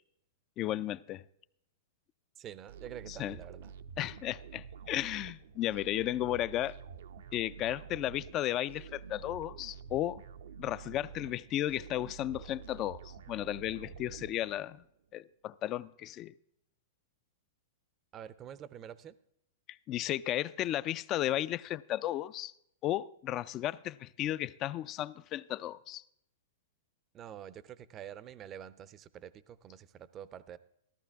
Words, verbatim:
Igualmente. Sí, ¿no? Yo creo que Sí. también, la verdad. Ya, mira, yo tengo por acá eh, caerte en la pista de baile frente a todos o rasgarte el vestido que estás usando frente a todos. Bueno, tal vez el vestido sería la, el pantalón que se A ver, ¿cómo es la primera opción? dice caerte en la pista de baile frente a todos o rasgarte el vestido que estás usando frente a todos. No, yo creo que caerme y me levanto así súper épico, como si fuera todo parte de...